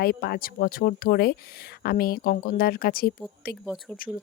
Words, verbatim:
প্রায় পাঁচ বছর ধরে আমি কঙ্কনদার কাছেই প্রত্যেক বছর চুল